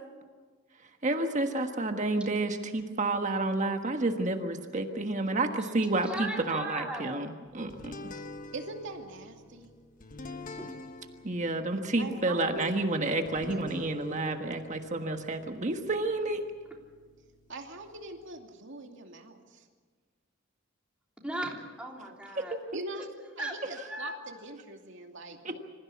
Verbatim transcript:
Ever since I saw Dame Dash teeth fall out on live, I just never respected him, and I can see why people don't like him. Mm-mm. Isn't that nasty? Yeah, them teeth fell out. Now he want to act like he want to end the live and act like something else happened. We seen it. Like, how you didn't put glue in your mouth? No. Oh my God. You know, like, he just slopped the dentures in, like.